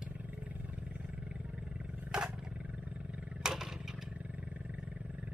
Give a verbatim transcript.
(no speech)